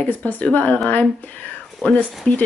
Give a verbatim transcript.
Es passt überall rein und es bietet